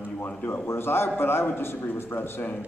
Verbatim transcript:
you want to do it. Whereas I, but I would disagree with Fred saying